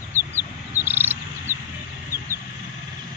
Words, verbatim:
(no speech)